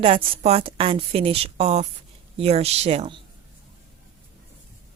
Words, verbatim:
that spot and finish off your shell.